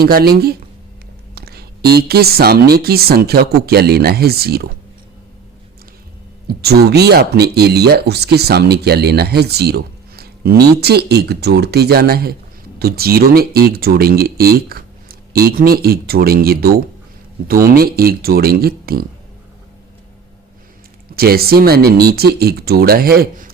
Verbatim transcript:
निकालेंगे। ए के सामने की संख्या को क्या लेना है, जीरो। जो भी आपने ए लिया उसके सामने क्या लेना है, जीरो। नीचे एक जोड़ते जाना है, तो जीरो में एक जोड़ेंगे एक, एक में एक जोड़ेंगे दो, दो में एक जोड़ेंगे तीन। जैसे मैंने नीचे एक जोड़ा है